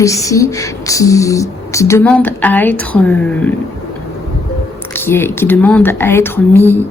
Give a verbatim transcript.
ici qui, qui demande à être euh, qui, est, qui demande à être mis